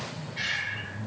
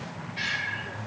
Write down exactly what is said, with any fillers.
(no speech)